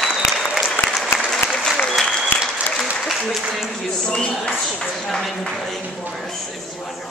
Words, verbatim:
We thank you so much for coming and playing for us. It was wonderful.